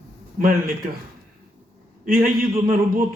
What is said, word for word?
Мельника. І я їду на роботу.